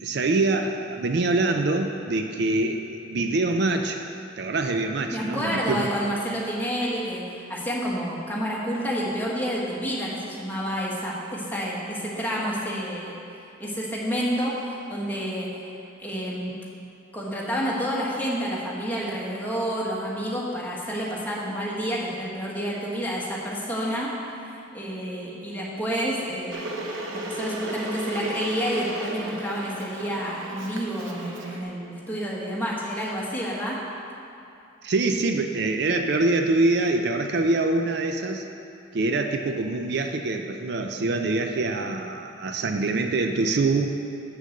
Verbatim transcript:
se había, venía hablando de que Videomatch, ¿te acordás de Videomatch? Me acuerdo, ¿no? Con Marcelo Tinelli, que hacían como cámara oculta y el peor día de tu vida, que se llamaba esa, esa, ese tramo, ese, ese segmento, donde eh, contrataban a toda la gente, a la familia alrededor, los amigos, para hacerle pasar un mal día, que era el peor día de tu vida, a esa persona, eh, y después eh, la persona supuestamente se la creía y después le mostraban ese día en vivo en el estudio de Videomatch. Era algo así, ¿verdad? Sí, sí, era el peor día de tu vida, y te acordás que había una de esas que era tipo como un viaje que, por ejemplo, se iban de viaje a, a San Clemente del Tuyú,